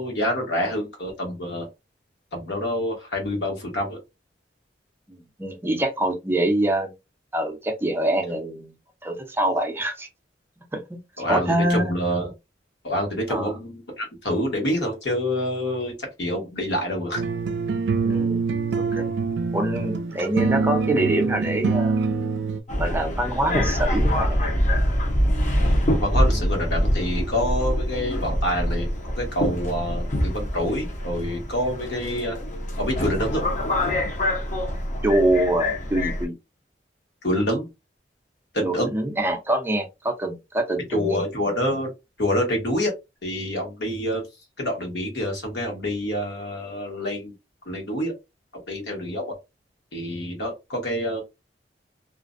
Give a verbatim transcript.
giá nó rẻ hơn cỡ tầm tầm đâu đó hai mươi ba mươi phần trăm rồi. Ừ, vậy chắc hồi vậy ừ, chắc về Hội An là thưởng thức sau vậy. Hội An thì nói chung là Hội An thì nói chung là thử để biết thôi chứ chắc gì không đi lại đâu mà. Ok. Ủa, để như nó có cái địa điểm nào để gọi là văn hóa lịch sử? Văn hóa lịch sử của Đà Nẵng thì có mấy cái bảo tàng này, có cái cầu Nguyễn Văn Trỗi, rồi có mấy cái có biết chùa Linh Ứng không? Chùa chùa gì chùa? Chùa Linh Ứng. Tình Ứng. À có nghe, có từng có từng chùa chùa đó chùa đó trên núi á, thì ông đi cái đoạn đường biển kia, xong cái ông đi uh, lên lên núi á, ông đi theo đường dốc á, thì nó có cái uh,